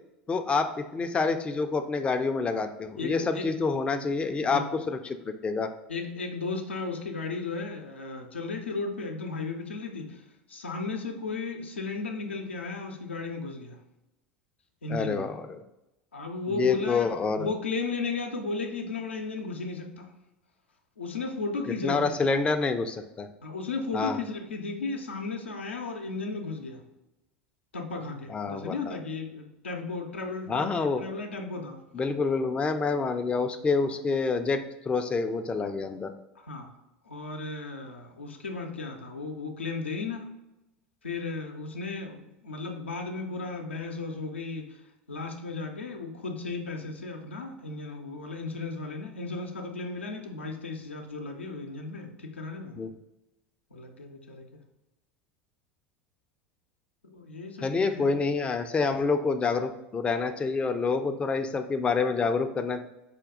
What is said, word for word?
तो आप इतनी सारी चीजों को अपने गाड़ियों में लगाते हो, एक ये सब एक चीज तो होना चाहिए, ये एक आपको सुरक्षित रखेगा। एक एक दोस्त था, उसकी गाड़ी जो है अ, चल रही थी रोड पे, एकदम हाईवे पे चल रही थी। सामने से कोई सिलेंडर निकल के आया, उसकी गाड़ी में घुस गया, इंजन अरे में। वाह, अरे वाह। अब वो ये बोला, तो और वो क्लेम लेने गया तो बोले कि इतना बड़ा इंजन घुस ही नहीं सकता। उसने फोटो खींच इतना बड़ा रखी थी। सिलेंडर नहीं घुस सकता। उसने फोटो हाँ खींच रखी थी कि ये सामने से आया और इंजन में घुस गया, टप्पा खा के। हाँ, जैसे नहीं होता बता। कि एक टेम्पो ट्रेवल हाँ हाँ, ट्रेवल वो ट्रेवलर टेम्पो था। बिल्कुल बिल्कुल, मैं मैं मान गया, उसके उसके जेट थ्रो से वो चला गया अंदर। हाँ। और अ, उसके बाद क्या था, वो वो क्लेम दे ही ना। फिर अ, उसने, मतलब बाद में पूरा बहस वहस हो गई। लास्ट में जाके वो खुद से ही पैसे से अपना इंजन, वो वाला इंश्योरेंस वाले ने, इंश्योरेंस का तो क्लेम मिला नहीं, तो बाईस तेईस हजार जो लगे वो इंजन पे ठीक कराने में, हम्म। वो लग गए बेचारे के। तो यही सब चलिए, चीजें कोई हैं। नहीं, ऐसे हम लोग को जागरूक तो रहना चाहिए और लोगों को थोड़ा इस सब के बारे में जागरूक करना